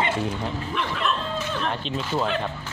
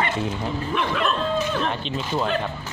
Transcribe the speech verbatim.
ตื่นครับหากินไม่ทั่วครับ